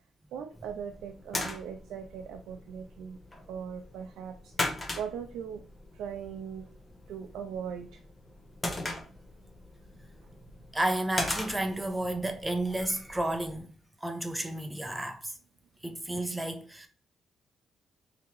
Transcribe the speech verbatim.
What other tech are you excited about lately? Or perhaps what are you trying to avoid? I am actually trying to avoid the endless scrolling on social media apps. It feels like